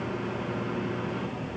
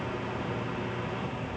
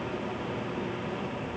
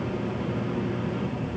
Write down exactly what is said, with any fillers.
(no speech)